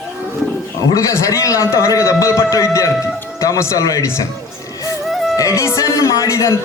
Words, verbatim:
ಹುಡುಗ ಸರಿ ಇಲ್ಲ ಅಂತ ಹೊರಗೆ ದಬ್ಬಲ್ಪಟ್ಟ ವಿದ್ಯಾರ್ಥಿ ಥಾಮಸ್ ಆಲ್ವಾ ಎಡಿಸನ್. ಎಡಿಸನ್ ಮಾಡಿದಂತ